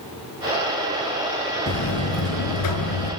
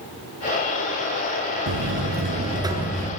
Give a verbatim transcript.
(no speech)